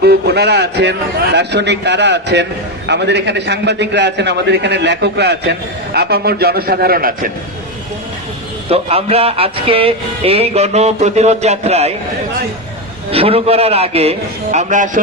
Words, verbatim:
ওনারা আছেন, দার্শনিক তারা আছেন, আমাদের এখানে সাংবাদিকরা আছেন, আমাদের এখানে লেখকরা আছেন, আপামর জনসাধারণ আছেন। তো আমরা আজকে এই গণ প্রতিরোধ যাত্রায় শুরু করার আগে আমরা